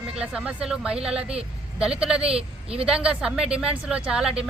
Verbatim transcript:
కార్మికుల సమస్యలు, మహిళలది, దళితులది, ఈ విధంగా సమ్మె డిమాండ్స్లో చాలా డిమాండ్